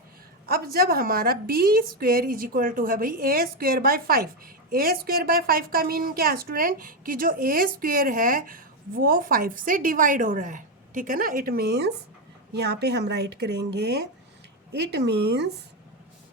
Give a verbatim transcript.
अब जब हमारा B square is equal to है भाई ए square by five, A square by five का मीन क्या है स्टूडेंट कि जो ए स्क्वेयर है वो फाइव से डिवाइड हो रहा है, ठीक है ना। इट मीन्स यहाँ पे हम राइट करेंगे, इट मीन्स